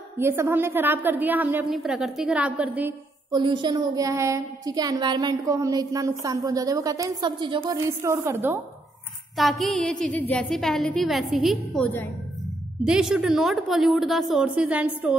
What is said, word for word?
ये सब हमने खराब कर दिया, हमने अपनी प्रकृति खराब कर दी, पोल्यूशन हो गया है, ठीक है, एनवायरनमेंट को हमने इतना नुकसान पहुंचा दिया। वो कहते हैं इन सब चीज़ों को रिस्टोर कर दो ताकि ये चीज़ें जैसी पहले थी वैसी ही हो जाए। They should not pollute the sources and store